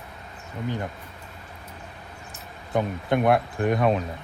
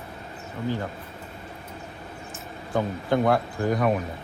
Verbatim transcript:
บ่มีครับต้องจังหวะเถือเฮาน่ะ